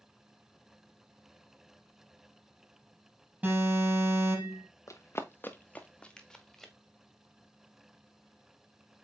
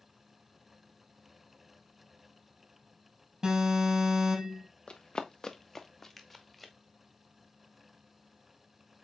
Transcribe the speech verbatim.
(no speech)